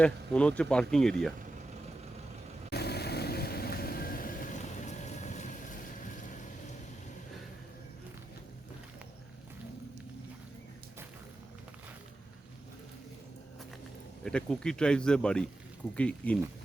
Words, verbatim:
মনে হচ্ছে parking area. এটা কুকি ট্রাইবসের বাড়ি, কুকি ইন।